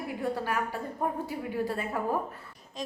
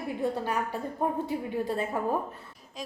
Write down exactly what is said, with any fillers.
Video তো না, আপনাদের পরবর্তী ভিডিওতে দেখাবো।